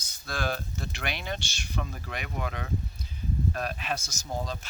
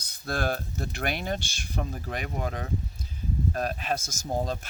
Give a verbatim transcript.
The, the drainage from the grey water uh, has a smaller